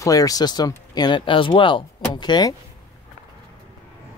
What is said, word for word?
player system in it as well. Okay.